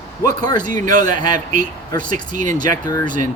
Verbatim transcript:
What cars do you know that have eight or sixteen injectors and